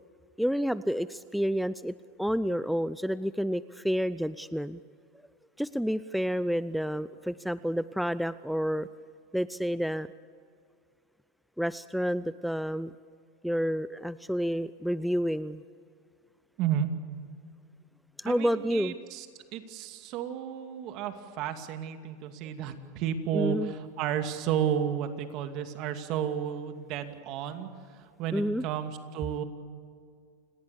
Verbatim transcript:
You really have to experience it on your own so that you can make fair judgment. Just to be fair with, uh, for example, the product, or let's say the restaurant that um, you're actually reviewing. Mhm. I How about mean, you? it's it's so uh, fascinating to see that people Mm-hmm. are so, what they call this, are so dead on when it Mm-hmm. comes to